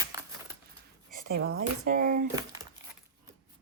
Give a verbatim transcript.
stabilizer.